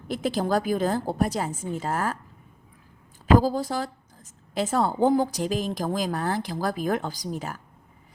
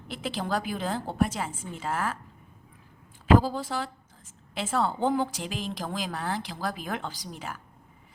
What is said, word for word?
이때 경과 비율은 곱하지 않습니다. 표고버섯에서 원목 재배인 경우에만 경과 비율 없습니다.